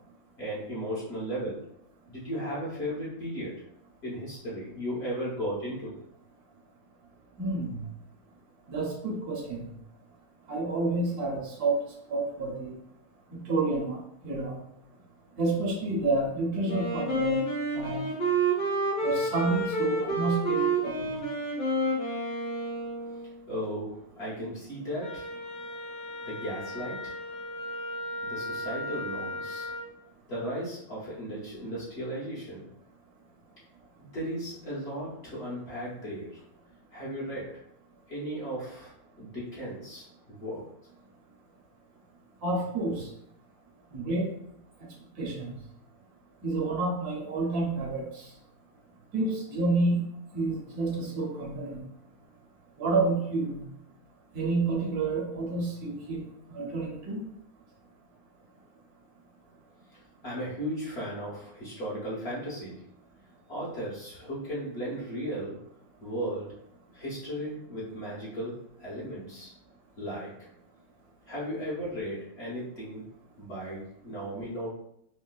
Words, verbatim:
and emotional level. Did you have a favorite period in history you ever got into? Hmm, that's a good question. I always had a soft spot for the Victorian era, especially the literature from the time. There's something so atmospheric about it. Oh, I can see that. The gaslight, the societal norms, the rise of indus- industrialization. There is a lot to unpack there. Have you read any of Dickens' works? Of course, Great Expectations is one of my all-time favorites. Pip's journey is just so compelling. What about you? Any particular authors you keep returning to? I'm a huge fan of historical fantasy. Authors who can blend real world history with magical elements. Like, have you ever read anything by Naomi Novik?